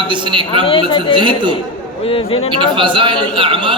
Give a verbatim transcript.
হাদিসে ইকরাম বলেছেন যেহেতু এটা ফাজাইলুল আমাল